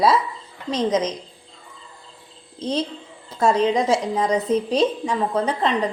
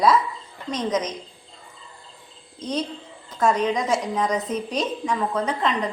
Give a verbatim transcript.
മീൻകറി. ഈ കറിയുടെ റെസിപ്പി നമുക്കൊന്ന് കണ്ടു